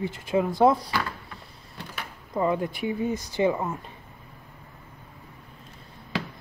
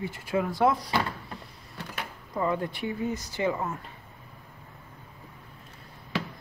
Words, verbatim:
Feature turns off, but the T V is still on.